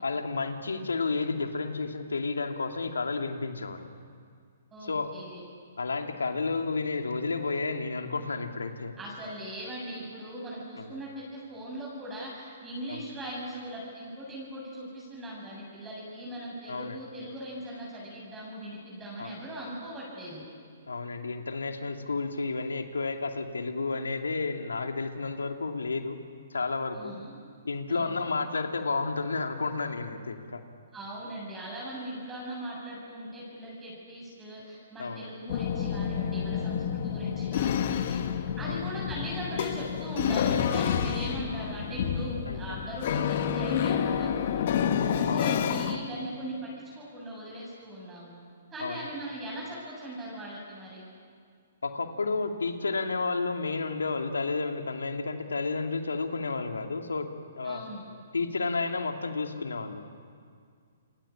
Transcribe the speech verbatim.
ఆళ్ళకి మంచి, చెడు ఏది డిఫరెన్షియేషన్ తెలియడాని కోసం ఈ కథలు వినిపించేవారు. So, okay. అలాంటి కథలు వినే రోజులే పోయాయని నేననుకుంటున్నాను ఇప్పుడైతే. అసలు లేవండి. ఇప్పుడు మనం హ్మ్. చూసుకున్నట్టయితే ఫోన్‌లో కూడా హ్మ్. ఇంగ్లీష్ రైమ్స్ లేపోతే ఇంకోటి, ఇంకోటి చూపిస్తున్నాం గానీ పిల్లలకి మనం తెలుగు, అవునండి. తెలుగు రైమ్స్ అన్నా చదివిద్దాము, వినిపిద్దామని అవును. ఎవరు అనుకోవట్లేదు. అవునండి. ఇంటర్నేషనల్ స్కూల్స్ ఇవన్నీ ఎక్కువయ్యాక అసలు తెలుగు అనేదే నాకు తెలిసినంత వరకు లేదు. చాలా వరకు. ఆహా! ఇంట్లో అన్నా ఓకే. మాట్లాడితే బావుంటుందని అనుకుంటున్నాను నేనైతే ఇంకా. అవునండి. అలా మనం ఇంట్లో అన్నా మాట్లాడుతూ ఉంటే పిల్లలకి అట్‌లీస్ట్ మన అవును. తెలుగు గురించి గానివ్వండి, మన సంస్కృతి గురించి గానివ్వండి, అది గూడా అవునండి. తల్లిదండ్రులు చెప్తూ ఉండాలండి. దానికి మీరేమంటారు? అంటే ఇప్పుడు అన్ అందరూ డిగ్రీ గిగ్రీ అయిపోయాక మనము స్కూల్స్‌కి ఇవన్నీ కొన్ని పట్టించుకోకుండా వదిలేస్తూ ఉన్నాము. కానీ అవును. అవి మనం ఎలా చెప్పొచ్చంటారు వాళ్ళకి మరి? ఒకప్పుడు టీచర్ అనేవాళ్ళు మెయిన్ ఉండేవాళ్ళు తల్లిదండ్రుల కన్నా. ఎందుకంటే తల్లిదండ్రులు చదువుకునేవాళ్ళు గాదు. సో, ఆహ్, అవును. టీచర్ అని ఆయన మొత్తం చూసుకునేవాళ్ళు.